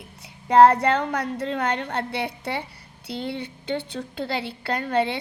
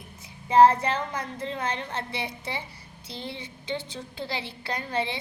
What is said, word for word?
രാജാവും മന്ത്രിമാരും അദ്ദേഹത്തെ തീയിലിട്ടു ചുട്ടുകരിക്കാൻ വരെ